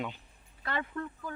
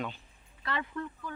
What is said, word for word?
কার ফুল